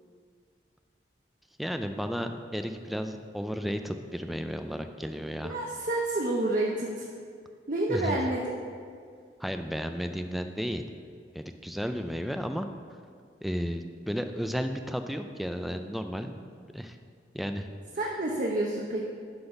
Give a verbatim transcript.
Yani bana erik biraz overrated bir meyve olarak geliyor ya. Biraz sensin overrated. Neyini beğenmedin? Hayır, beğenmediğimden değil. Erik güzel bir meyve ama e, böyle özel bir tadı yok ya. Yani normal. eh, Yani Sen ne seviyorsun peki?